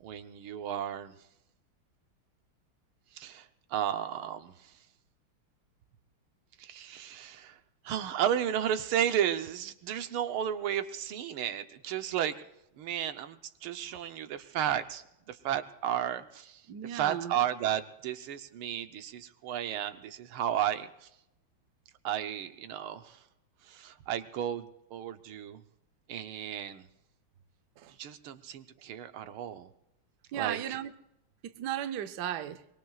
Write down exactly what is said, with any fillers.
when you are um I don't even know how to say this. There's no other way of seeing it. Just like, man, I'm just showing you the facts. The facts are the facts Yeah. are that this is me, this is who I am, this is how I I you know I go or do, and you just don't seem to care at all. Yeah, you Like, know, it's not on your side.